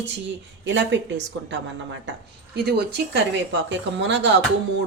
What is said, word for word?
ఇలా పెట్టేసుకుంటాం అన్నమాట. ఇది వచ్చి కరివేపాకు. ఇక మునగాకు మూడు